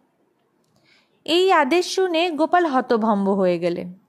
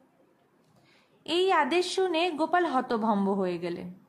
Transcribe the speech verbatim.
এই আদেশ শুনে গোপাল হতভম্ব হয়ে গেলেন।